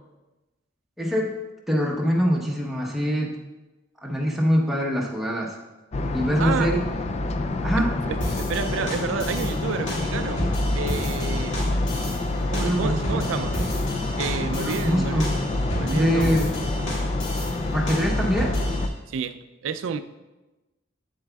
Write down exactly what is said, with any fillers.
Ese te lo recomiendo muchísimo, así analiza muy padre las jugadas. Y ves la Ah, serie. Ajá. es- espera, espera, es verdad, hay un youtuber mexicano. Eh, No lo ¿cómo, cómo conozco, se llama? Eh, me no lo olvidé el nombre. conozco. Me olvidé el nombre. ¿De ajedrez también? Sí, es un